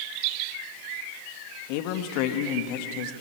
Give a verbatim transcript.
Abram straightened and touched his